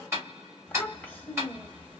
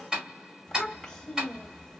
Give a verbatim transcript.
Okay.